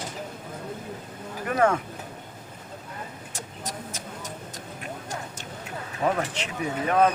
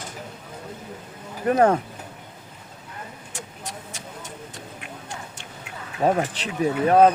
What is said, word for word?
Ito na. Baba, çibir ya.